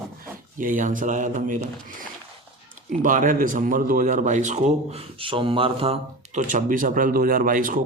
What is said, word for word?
यही आंसर आया था मेरा। बारह दिसंबर दो हज़ार बाईस को सोमवार था, तो छब्बीस अप्रैल दो हज़ार बाईस को